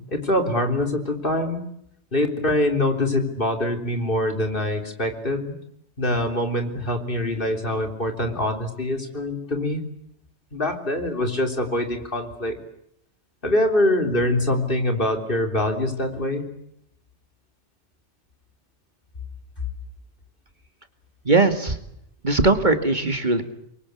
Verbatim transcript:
It felt harmless at the time. Later, I noticed it bothered me more than I expected. The moment helped me realize how important honesty is for to me. Back then, it was just avoiding conflict. Have you ever learned something about your values that way? Yes, discomfort is usually